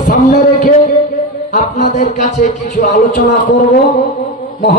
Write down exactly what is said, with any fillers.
সামনে রেখে আপনাদের কাছে কিছু আলোচনা করব।